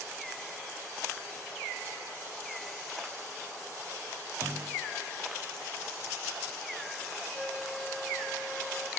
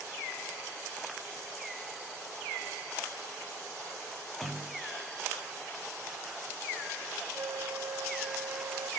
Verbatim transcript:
(no speech)